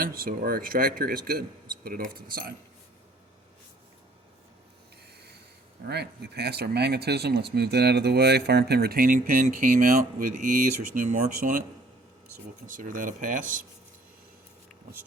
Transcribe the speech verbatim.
So our extractor is good. Let's put it off to the side. Alright, we passed our magnetism. Let's move that out of the way. Firing pin retaining pin came out with ease. There's no marks on it. So we'll consider that a pass. Let's